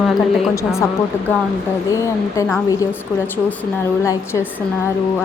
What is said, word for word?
ఎందుకంటే కొంచెం సపోర్ట్గా ఉంటుంది. అంటే నా వీడియోస్ కూడా చూస్తున్నారు, లైక్ చేస్తున్నారు.